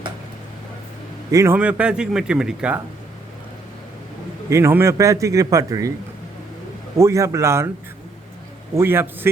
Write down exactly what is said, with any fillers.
In homeopathic mathematica, in homeopathic repertory, we have learned, we have seen